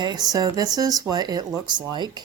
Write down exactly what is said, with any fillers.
Okay, so this is what it looks like.